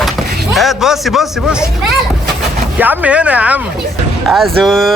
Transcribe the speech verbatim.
هات بصي بصي بصي يا عم هنا يا عم.